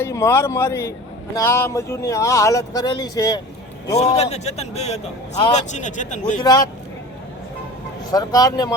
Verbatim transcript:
માર મારી અને આ મજૂરની આ હાલત કરેલી છે. જો ગુજરાત સરકારને